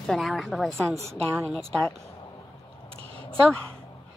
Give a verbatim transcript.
to an hour before the sun's down and it's dark. So